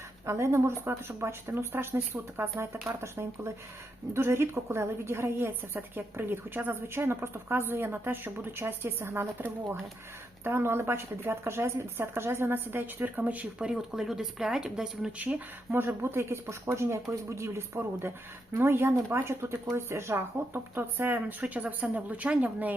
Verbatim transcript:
Але не можу сказати, що бачите, ну страшний суд, така, знаєте, карта, що інколи, дуже рідко коли, але відіграється все-таки як приліт. Хоча зазвичай вона просто вказує на те, що будуть часті сигнали тривоги. Та, ну, але бачите, дев'ятка жезлів, десятка жезлів у нас іде, четвірка мечів. В період, коли люди сплять, десь вночі, може бути якесь пошкодження якоїсь будівлі, споруди. Ну, я не бачу тут якогось жаху, тобто це, швидше за все, не влучання в неї.